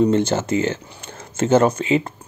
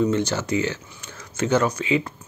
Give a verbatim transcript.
मिल जाती है। Figure of eight